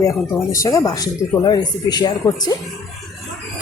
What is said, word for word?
এখন তোমাদের সঙ্গে বাসন্তী পোলাও রেসিপি শেয়ার করছি।